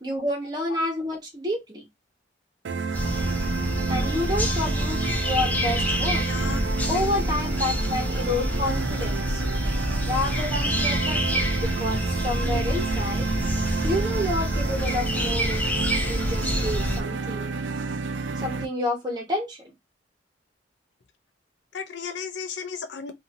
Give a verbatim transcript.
You won't learn as much deeply, and you don't produce your best work. Over time, that can erode confidence rather than protect it because somewhere inside, you know you're capable of more if you just give something, something your full attention. That realization is un-